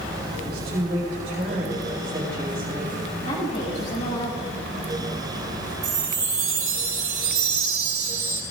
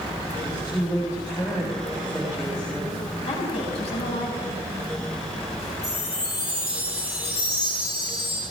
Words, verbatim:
It's too late to turn, said Jason. I don't think it was in the way.